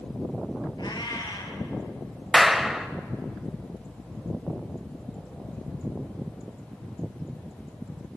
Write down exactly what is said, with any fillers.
(no speech)